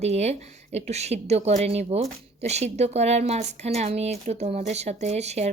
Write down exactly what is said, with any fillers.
দিয়ে একটু সিদ্ধ করে নিব। তো সিদ্ধ করার মাঝখানে আমি একটু তোমাদের সাথে শেয়ার